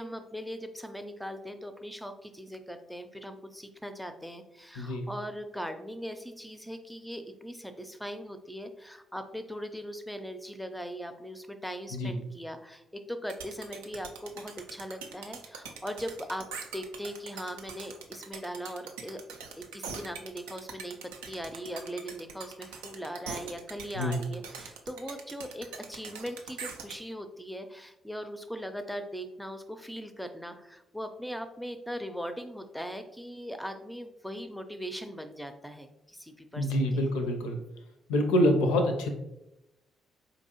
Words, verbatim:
हम अपने लिए जब समय निकालते हैं तो अपनी शौक की चीज़ें करते हैं, फिर हम कुछ सीखना चाहते हैं। जी, और गार्डनिंग ऐसी चीज़ है कि ये इतनी सेटिस्फाइंग होती है। आपने थोड़े दिन उसमें एनर्जी लगाई, आपने उसमें टाइम जी, स्पेंड किया। एक तो करते समय भी आपको बहुत अच्छा लगता है, और जब आप देखते हैं कि हाँ, मैंने इसमें डाला और अ, किसी दिन आपने देखा उसमें नई पत्ती आ रही है, अगले दिन देखा उसमें फूल आ रहा है या कलियाँ आ जी, रही है, तो वो जो एक अचीवमेंट की जो खुशी होती है, या और उसको लगातार देखना, उसको फ़ील करना, वो अपने आप में इतना रिवॉर्डिंग होता है कि आदमी वही मोटिवेशन बन जाता है किसी भी पर्सन जी, के बिल्कुल, लिए। बिल्कुल। बिल्कुल, बहुत अच्छे